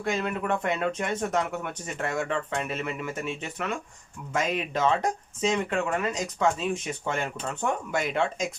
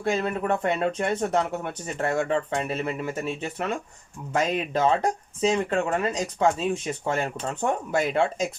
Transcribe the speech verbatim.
Element కూడా find out చేయాలి. So దానికోసం వచ్చేసి driver dot find element method use చేస్తున్నాను. బై డాట్ సేమ్ ఇక్కడ కూడా నేను ఎక్స్ పాత్ యూజ్ చేసుకోవాలి అనుకుంటున్నాను. So by dot X